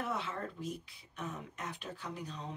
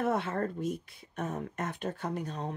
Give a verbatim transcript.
have a hard week um, after coming home.